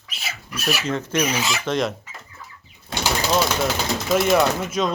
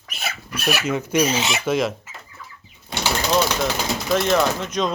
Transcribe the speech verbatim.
Він такий активний, стоять. О, стоять, ну чого?